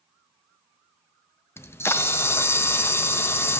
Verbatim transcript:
(no speech)